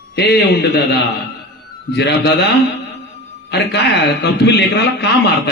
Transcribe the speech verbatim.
ए उंड दादा, जिराफ दादा, अरे काय तुम्ही लेकराला का मारता?